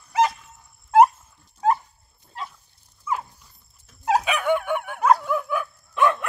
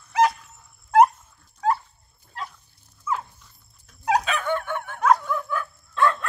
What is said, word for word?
(no speech)